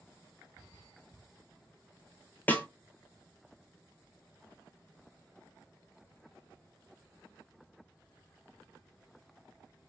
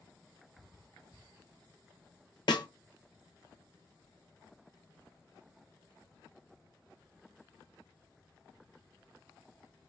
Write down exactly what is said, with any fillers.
(no speech)